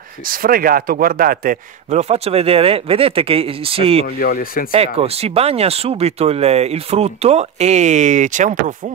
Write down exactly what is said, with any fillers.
sì. sfregato, guardate, ve lo faccio vedere, vedete che si, gli oli essenziali. Ecco, si bagna subito il, il frutto mm. e c'è un profumo